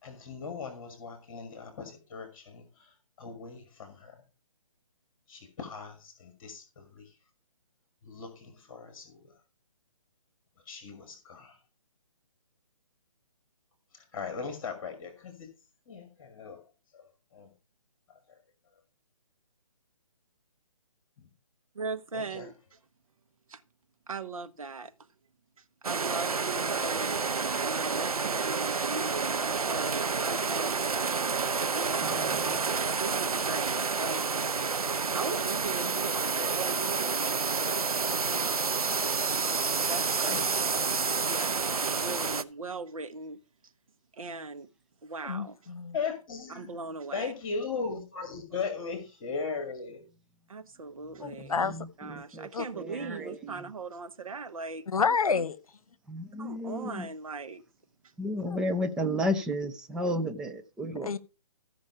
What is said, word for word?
and no one was walking in the opposite direction away from her. She paused in disbelief, looking for Azula, but she was gone. All right, let me stop right there because it's yeah kind of long. So um, I'll try to pick that up. Griffin, okay. I love that. I love it. Well written, and wow, I'm blown away. Thank you for letting me share it. Absolutely. Absolutely. Gosh, I can't believe you was trying to hold on to that. Like, right. Come on, like. You over there with the luscious holding it. We were...